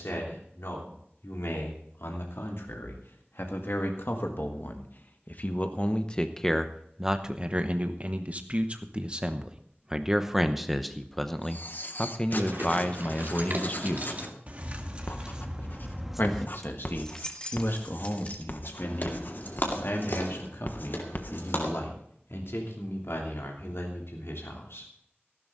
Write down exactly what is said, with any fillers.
said no. You may, on the contrary, have a very comfortable one, if you will only take care not to enter into any disputes with the assembly. My dear friend, says he pleasantly, how can you advise my avoiding disputes? Frankly, said Steve, you must go home with me and spend the evening. I am to have some company that you will like. And taking me by the arm, he led me to his house.